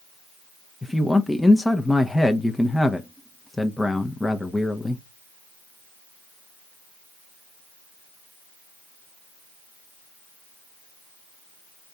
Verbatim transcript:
"If you want the inside of my head, you can have it," said Brown, rather wearily.